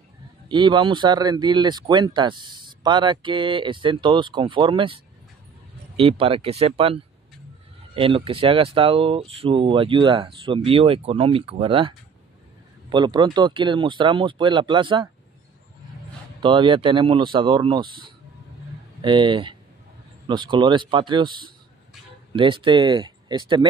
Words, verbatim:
y vamos a rendirles cuentas para que estén todos conformes y para que sepan en lo que se ha gastado su ayuda, su envío económico, ¿verdad? Por lo pronto aquí les mostramos pues la plaza. Todavía tenemos los adornos, eh, los colores patrios de este, este mes.